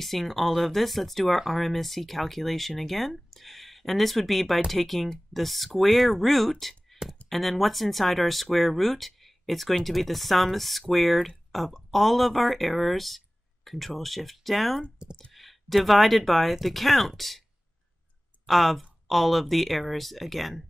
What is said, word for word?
Seeing all of this, let's do our R M S E calculation again. And this would be by taking the square root, and then what's inside our square root? It's going to be the sum squared of all of our errors, Control Shift down, divided by the count of all of the errors again.